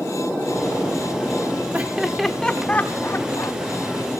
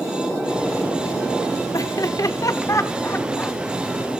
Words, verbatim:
(no speech)